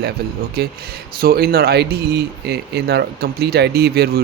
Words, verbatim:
level. Okay, so in our I D E, in our complete I D E, where we